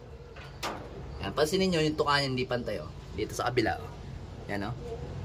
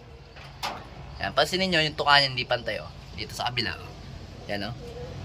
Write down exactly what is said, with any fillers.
Yan, pansinin nyo yung tuka niya hindi pantay, oh. Dito sa kabila, oh. Yan, oh.